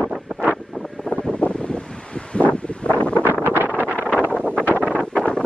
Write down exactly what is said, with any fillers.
(no speech)